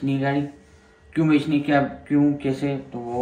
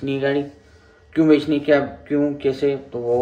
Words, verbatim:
नहीं गाड़ी क्यों बेचनी, क्या क्यों कैसे, तो वो